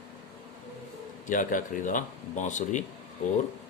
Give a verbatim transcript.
क्या क्या खरीदा? बांसुरी और